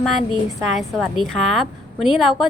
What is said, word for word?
ม่านดีไซน์สวัสดีครับวันนี้เราก็